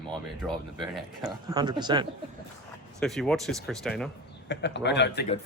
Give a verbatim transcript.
Might be driving the burnout car. one hundred percent. So if you watch this, Christina, right. I don't think I'd